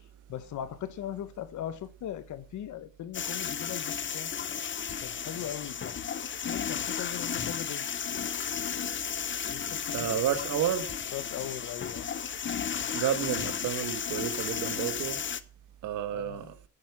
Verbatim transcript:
بس ما اعتقدش ان انا شفت أف... اه شفت كان في فيلم كوميدي كده الجزء كان كان حلو قوي. كان كان في كذا منه كذا جزء. راش اور راس اول ايوه ده من الافلام الكويسه جدا برضه. آه